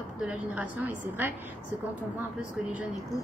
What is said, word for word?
de la génération, et c'est vrai, c'est quand on voit un peu ce que les jeunes écoutent,